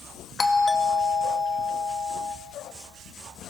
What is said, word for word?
(no speech)